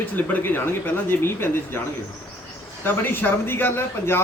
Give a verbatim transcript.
ਵਿੱਚ ਲਿਬੜ ਕੇ ਜਾਣਗੇ, ਪਹਿਲਾਂ ਜੇ ਮੀਂਹ ਪੈਂਦੇ ਸੀ ਜਾਣਗੇ। ਤਾਂ ਬੜੀ ਸ਼ਰਮ ਦੀ ਗੱਲ ਹੈ ਪੰਜਾਬ